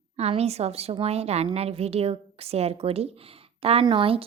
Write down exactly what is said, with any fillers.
আমি সব সময় রান্নার ভিডিও শেয়ার করি তা নয়,